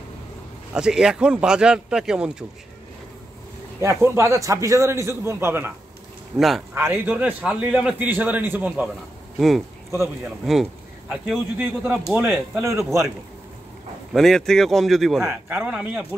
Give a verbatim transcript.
আচ্ছা, এখন বাজারটা কেমন চলছে? এখন বাজার ছাব্বিশ হাজারের নিচে তো মন পাবে না না আর এই ধরনের শাল নিলে আমরা তিরিশ হাজারের নিচে মন পাবে না। হুম, কথা বুঝি গেলাম। হুম, আর কেউ যদি এই কথাটা বলে তাহলে ওটা ভুয়ারিব, মানে এর থেকে কম যদি বলে। হ্যাঁ, কারণ আমি